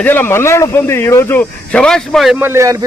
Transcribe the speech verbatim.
ప్రజల మన్ననలు పొంది ఈరోజు శభాష్ మా ఎమ్మెల్యే అని